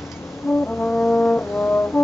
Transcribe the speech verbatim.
(no speech)